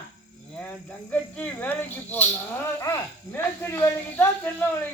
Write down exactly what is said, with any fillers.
என் தங்கச்சி வேலைக்கு போனா மேஸ்திரி வேலைக்கு தான் சின்ன வேலைக்கு